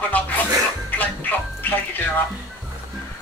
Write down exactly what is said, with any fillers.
Plug your dinner up.